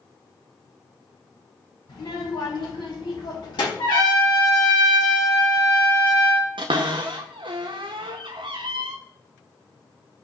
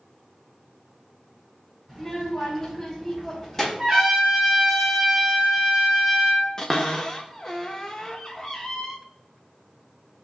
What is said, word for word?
Here's one you could peek up.